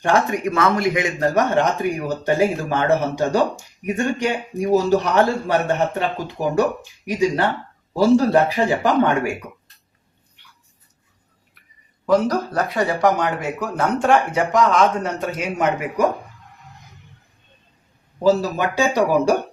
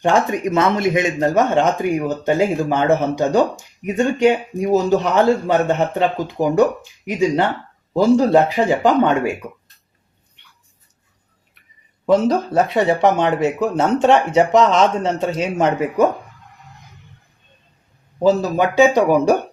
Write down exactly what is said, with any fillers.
ರಾತ್ರಿ ಮಾಮೂಲಿ ಹೇಳಿದ್ನಲ್ವಾ, ರಾತ್ರಿ ಹೊತ್ತಲ್ಲೇ ಇದು ಮಾಡೋ ಅಂಥದ್ದು. ಇದಕ್ಕೆ ನೀವು ಒಂದು ಆಲದ ಮರದ ಹತ್ರ ಕೂತ್ಕೊಂಡು ಇದನ್ನ ಒಂದು ಲಕ್ಷ ಜಪ ಮಾಡಬೇಕು. ಒಂದು ಲಕ್ಷ ಜಪ ಮಾಡಬೇಕು. ನಂತರ ಜಪ ಆದ ನಂತರ ಏನು ಮಾಡಬೇಕು, ಒಂದು ಮೊಟ್ಟೆ ತಗೊಂಡು